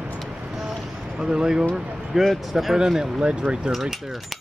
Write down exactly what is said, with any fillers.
Other leg over. Good. Step right on that ledge right there, right there.